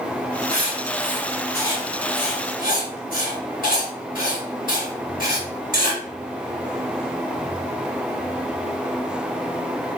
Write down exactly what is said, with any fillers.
(no speech)